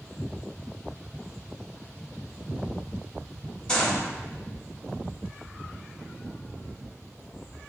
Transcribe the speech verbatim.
(no speech)